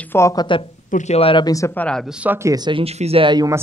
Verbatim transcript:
foco, até porque lá era bem separado. Só que, se a gente fizer aí uma